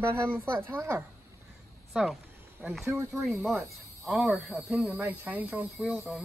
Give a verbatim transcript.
about having a flat tire. So in two or three months, our opinion may change on wheels on